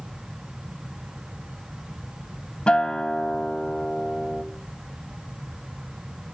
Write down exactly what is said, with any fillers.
(no speech)